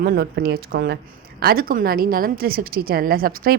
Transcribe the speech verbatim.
Note பண்ணி வச்சுக்கோங்க. அதுக்கு முன்னாடி நலம் த்ரீ சிக்ஸ்டி சேனலை சப்ஸ்கிரைப்